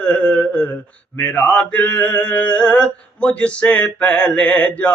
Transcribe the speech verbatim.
मेरा दिल मुझसे पहले जा